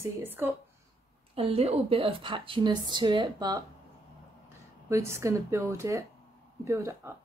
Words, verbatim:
See, it's got a little bit of patchiness to it, but we're just going to build it, build it up.